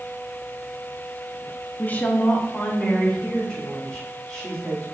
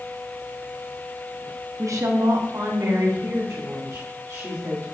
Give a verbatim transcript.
"We shall not find Mary here, George," she said